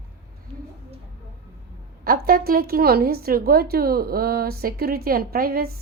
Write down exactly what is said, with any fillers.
After clicking on history, go to uh, security and privacy.